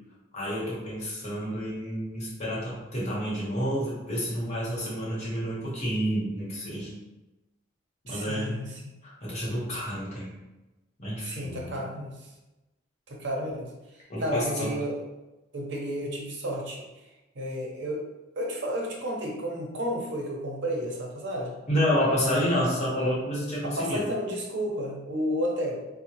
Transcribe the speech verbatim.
Aí eu tô pensando em esperar ta- tentar amanhã de novo, ver se não vai essa semana diminuir um pouquinho, nem que seja. Mas é, Sim, sim. eu tô achando caro, cara. Mas Sim, tá enfim, caro mesmo. Tá caro mesmo. Cara, mas preocupação. eu, eu peguei, eu tive sorte. É, eu, eu te, fa- eu te contei como, como foi que eu comprei essa passagem? Não, a passagem não, você só falou que você tinha A passagem conseguido. não, desculpa, o hotel.